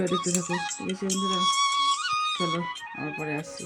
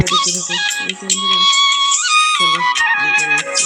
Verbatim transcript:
দেখতে থাকুন। এই বন্ধুরা চলো আবার আসছি।